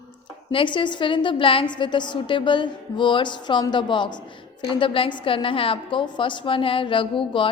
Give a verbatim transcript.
Next is fill in the blanks with the suitable words from the box. Fill in the blanks करना है आपको। First one है Raghu got